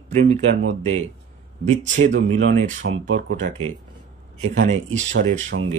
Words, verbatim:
প্রেমিকার মধ্যে বিচ্ছেদ ও মিলনের সম্পর্কটাকে এখানে ঈশ্বরের সঙ্গে